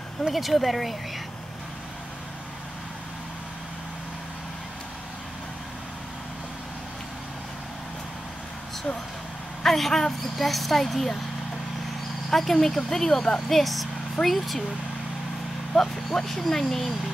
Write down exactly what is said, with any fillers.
Let me get to a better area. So, I have the best idea. I can make a video about this for YouTube. What, what should my name be?